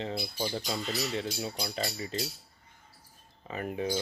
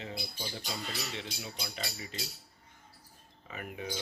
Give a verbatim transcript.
uh, for the company. There is no contact details, and uh,